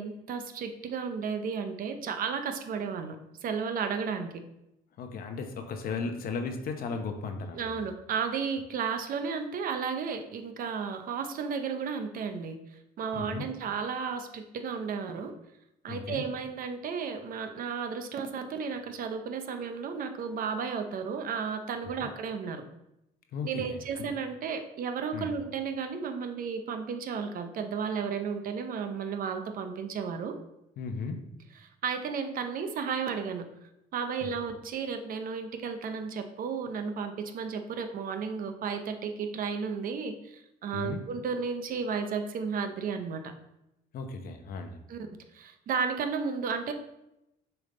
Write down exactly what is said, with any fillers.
ఎంత స్ట్రిక్ట్‌గా ఉండేది అంటే చాలా కష్టపడేవాళ్ళం సెలవులు అడగడానికి. ఓకే. అంటే ఒక సెల్ సెలవిస్తే చాలా గొప్పంటారనమాట. అవును. అది క్లాస్‌లోనే అంతే. అలాగే ఇంకా హాస్టల్ దగ్గర గూడా అంతే అండి. మా హుహు. వార్డెన్ చాలా స్ట్రిక్ట్‌గా ఉండేవారు. అయితే ఓకే. ఏమైందంటే మా నా అదృష్టవశాత్తు నేనక్కడ చదువుకునే సమయంలో నాకు బాబాయ్ అవుతారు. ఆహ్, తను గూడా ఓకే. అక్కడే ఉన్నారు. ఓకే. నేనేం అన్ చేశానంటే ఎవరో హ్మ్. ఒకళ్ళు ఉంటేనే గాని మమ్మల్ని పంపించేవాళ్ళు కాదు. పెద్దవాళ్ళు ఎవరైనా ఉంటేనే మమ్మల్ని వాళ్ళతో పంపించేవారు. హుహు. అయితే నేను తనని సహాయం అడిగాను. బాబాయ్ ఇలా వచ్చి రేపు నేను ఇంటికెళ్తానని చెప్పు. నన్ను పంపించమని చెప్పు. రేపు మార్నింగ్ 5:30కి ట్రైనుంది. ఆహ్, హుహు. గుంటూరు నుంచి వైజాగ్ సింహాద్రి అనమాట. ఓకేకే. ఆ! అండి. హ్మ్. దానికన్నా ముందు అంటే